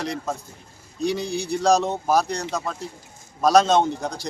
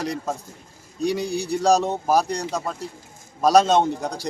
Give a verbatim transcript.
లేని పరిస్థితి. ఈ ఈ జిల్లాలో భారతీయ జనతా పార్టీ బలంగా ఉంది. గత